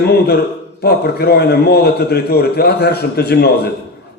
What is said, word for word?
Mund të pa përkërojnë modët të drejtorit të atëhershëm të gjimnazit.